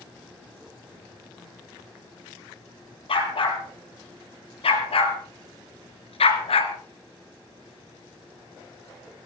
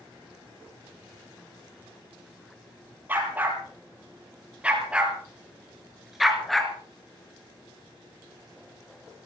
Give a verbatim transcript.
(no speech)